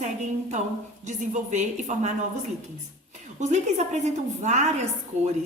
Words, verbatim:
conseguem, então, desenvolver e formar novos líquens. Os líquens apresentam várias cores